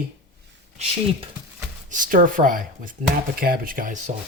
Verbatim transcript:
cheap stir fry with Napa cabbage, guys. So